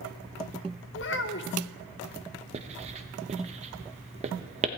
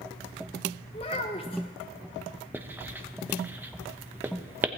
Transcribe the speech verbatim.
Mouse.